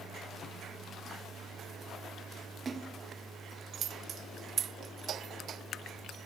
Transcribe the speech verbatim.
(no speech)